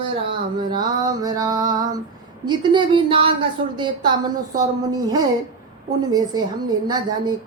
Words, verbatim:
राम राम राम। जितने भी नाग असुर देवता मनुष्य और मुनि हैं, उनमें से हमने न जाने